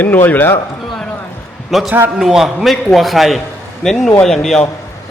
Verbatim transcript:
เน้นนัวอยู่แล้วนัวๆรสชาตินัวไม่กลัวใครเน้นนัวอย่างเดียว